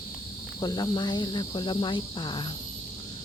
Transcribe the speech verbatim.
ผลไม้และผลไม้ป่า